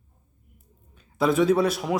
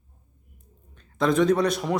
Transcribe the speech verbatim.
তাহলে যদি বলে সমষ্টি